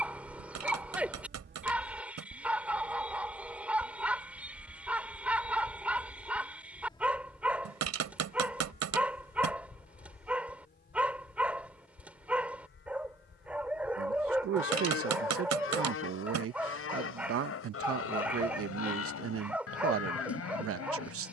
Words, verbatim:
Screw his face up in such a comical way that Dot and Tot were greatly amused and in plotted raptures.